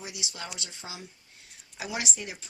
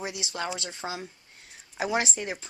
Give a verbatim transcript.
where these flowers are from. I want to say they're